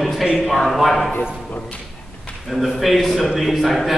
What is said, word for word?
take our life. In the face of these identities,